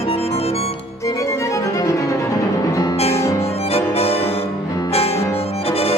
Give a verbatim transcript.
(no speech)